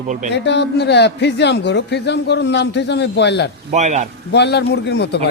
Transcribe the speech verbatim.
বলবেন এটা আপনার ফিজিয়াম গরু ফিজিয়াম গরুর নাম থেকে আমি ব্রয়লার ব্রয়লার ব্রয়লার মুরগির মতো